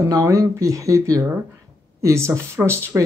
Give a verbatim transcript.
Annoying behavior is a frustrating